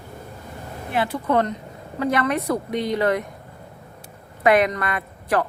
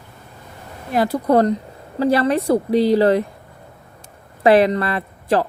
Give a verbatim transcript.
เนี่ยทุกคนมันยังไม่สุกดีเลยแตนมาเจาะ